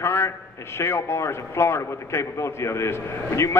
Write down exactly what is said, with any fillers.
current and shale bars in Florida, what the capability of it is. When you